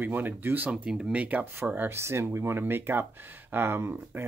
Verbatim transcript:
We want to do something to make up for our sin. We want to make up um,